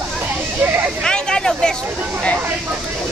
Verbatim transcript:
I ain't got no vegetables.